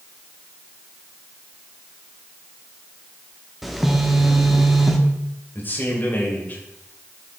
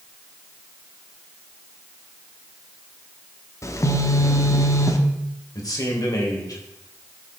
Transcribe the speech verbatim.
It seemed an age.